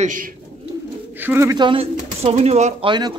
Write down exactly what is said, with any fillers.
Şurada bir tane sabuni var. Ayna